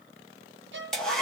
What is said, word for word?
(no speech)